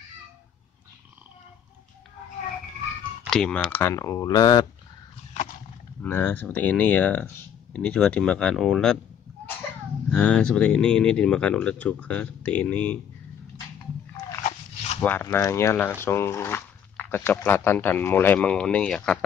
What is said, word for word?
dimakan ulet. Nah seperti ini ya, ini juga dimakan ulet. Nah seperti ini, ini dimakan ulet juga seperti ini. Warnanya langsung kecoklatan dan mulai menguning ya, karena